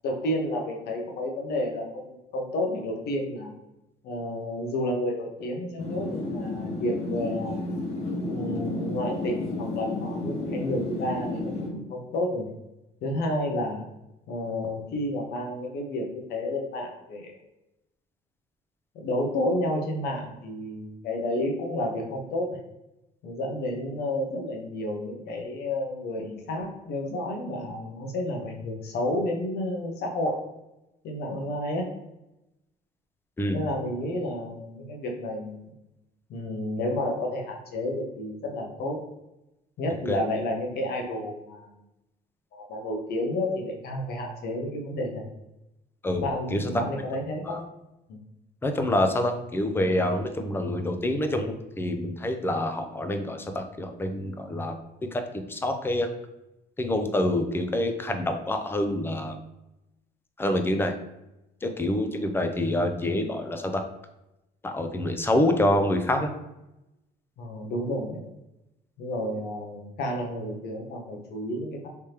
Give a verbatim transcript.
đầu tiên là mình thấy có mấy vấn đề là không không tốt. Việc đầu tiên là ờ, dù là người nổi tiếng chăng nữa, nhưng mà việc ờ, ờ, ngoại tình hoặc là có những cái người thứ ba thì nó cũng không tốt rồi này. Thứ hai là ờ, khi mà mang những cái việc như thế lên mạng để đấu tố nhau trên mạng thì cái đấy cũng là việc không tốt này, dẫn đến ờ, rất là nhiều những cái ờ, người khác theo dõi, và nó sẽ làm ảnh hưởng xấu đến ờ, xã hội trên mạng online á. Nên Ừ. là mình nghĩ là những cái việc này ừm, nếu mà có thể hạn chế được thì rất là tốt. Nhất Ok. là lại là những cái idol mà, mà, mà nổi tiếng nữa thì lại càng phải hạn chế những cái vấn đề này. Ừ, bạn kiểu sao ta. bạn thì có thấy thế không? Ừ. Nói chung là sao ta, kiểu về à, nói chung là người nổi tiếng nói chung á, thì mình thấy là họ nên gọi sao ta, kiểu họ nên gọi là biết cách kiểm soát cái cái ngôn từ, kiểu cái hành động của họ hơn là hơn là như này. Chứ kiểu chứ kiểu này thì à, dễ gọi là sao ta, tạo tiền lệ xấu cho người khác á. Ờ, đúng rồi đấy. Đúng rồi, ờ, càng là người nổi tiếng càng phải chú ý những cái